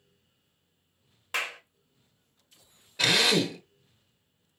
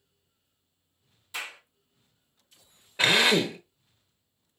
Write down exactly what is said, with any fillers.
(no speech)